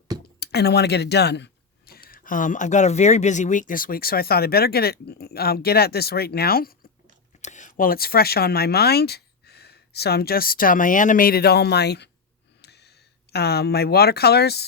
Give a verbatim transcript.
and I want to get it done. Um, I've got a very busy week this week, so I thought I better get it, um, get at this right now while it's fresh on my mind. So I'm just, um, I animated all my, um, my watercolors